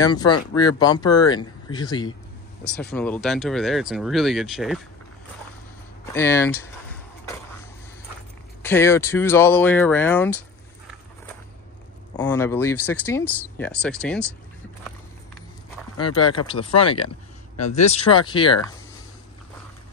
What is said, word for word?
M front rear bumper, and really, aside from a little dent over there, it's in really good shape. And K O twos all the way around on, I believe, sixteens. Yeah, sixteens. All right, back up to the front again. Now this truck here,